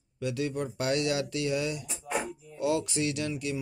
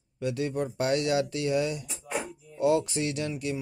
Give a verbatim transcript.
पृथ्वी पर पाई जाती है। ऑक्सीजन की